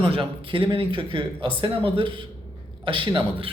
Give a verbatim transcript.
Hocam kelimenin kökü Asena mıdır, Aşina mıdır?